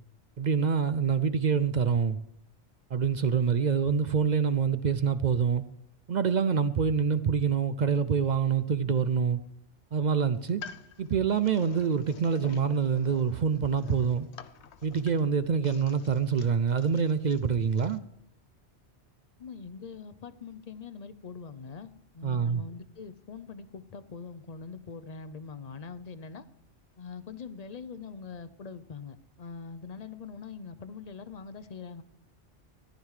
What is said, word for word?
எப்படின்னா, "நான் வீட்டுக்கே வந்து தரோம்" அப்படின்னு சொல்ற மாரி. அது வந்து ஃபோன்லேயே நம்ம வந்து பேசினா போதும். முன்னாடிலாங்க நம்ம போய் நின்னு புடிக்கணும், கடையில போய் வாங்கணும், தூக்கிட்டு வரணும். அது மாரிலாம் இருந்துச்சு. இப்ப எல்லாமே வந்து ஒரு டெக்னாலஜி மாறுனதுலேருந்து ஒரு ஃபோன் பண்ணா போதும். வீட்டுக்கே வந்து எத்தனை கேன் வேணா தரேன்னு சொல்றாங்க. அது மாரி எதனா கேள்விப்பட்டுருக்கீங்களா? ஆமா, எங்க அபார்ட்மெண்ட்லயுமே அந்த மாரி போடுவாங்க. அ ஆ. நம்ம வந்துட்டு ஃபோன் பண்ணி கூப்பிட்டா போதும், அவங்க கொண்டு வந்து போடுறேன் அப்படிம்பாங்க. ஆனா வந்து என்னன்னா, அ கொஞ்சம் விலை வந்து அவங்க கூட விப்பாங்க. அ அதனால என்ன பண்ணுவோம்னா, எங்க அபார்ட்மெண்ட்ல எல்லாரும் வாங்க தான் செய்றாங்க.